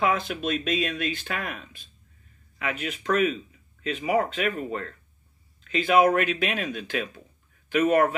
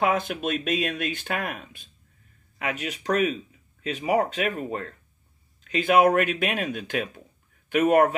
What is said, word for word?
possibly be in these times? I just proved his mark's everywhere. He's already been in the temple through our